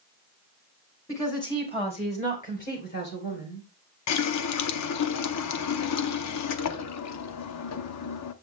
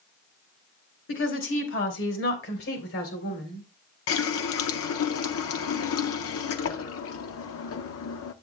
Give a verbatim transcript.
Because the Tea Party is not complete without a woman.